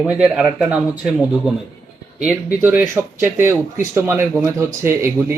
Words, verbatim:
গোমেদের আরেকটা নাম হচ্ছে মধু গোমেদ। এর ভিতরে সবচেয়ে উৎকৃষ্ট মানের গোমেদ হচ্ছে এগুলি।